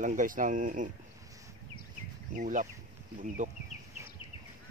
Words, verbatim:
lang guys ng ulap bundok.